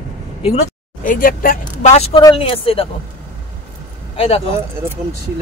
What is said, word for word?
এগুলো এই যে একটা বাঁশ করল নিয়ে এসছে, দেখো এই দেখো এরকম